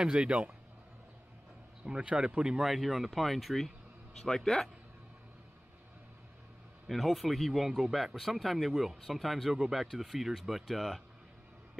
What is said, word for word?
Sometimes they don't. I'm going to try to put him right here on the pine tree, just like that. And hopefully he won't go back. But sometimes they will. Sometimes they'll go back to the feeders, but uh,